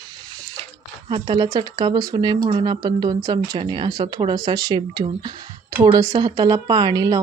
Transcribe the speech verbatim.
हाताला चटका बसू नये म्हणून आपण दोन चमच्याने असा थोडासा शेप देऊन थोडंसं हाताला पाणी लावून